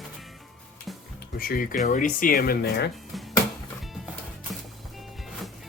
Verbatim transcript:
I'm sure you can already see them in there.